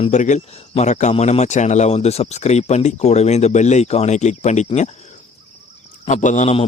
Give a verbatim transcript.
நண்பர்கள் மறக்காம நம்ம சேனலை வந்து சப்ஸ்கிரைப் பண்ணி கூடவே இந்த பெல் ஐக்கானை கிளிக் பண்ணிக்கங்க. அப்போ தான் நம்ம